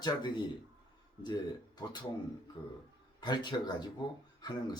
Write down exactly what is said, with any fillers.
자들이 이제 보통 그 밝혀가지고 하는 것은